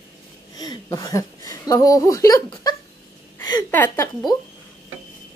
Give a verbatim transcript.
Mahuhulog. Tatakbo.